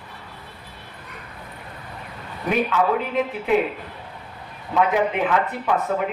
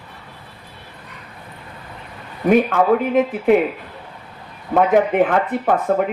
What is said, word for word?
मी आवडीने तिथे माझ्या देहाची पासवडी